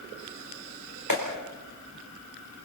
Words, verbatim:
(no speech)